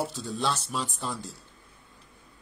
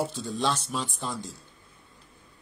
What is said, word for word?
up to the last man standing.